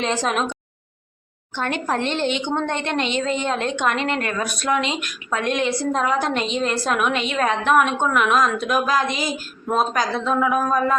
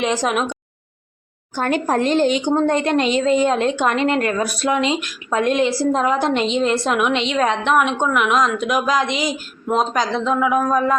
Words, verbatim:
వేసాను. కానీ పల్లీలు వేయకముందు అయితే నెయ్యి వేయాలి, కానీ నేను రివర్స్లోని పల్లీలు వేసిన తర్వాత నెయ్యి వేసాను. నెయ్యి వేద్దాం అనుకున్నాను, అంతలోపే అది మూత పెద్దది ఉండడం వల్ల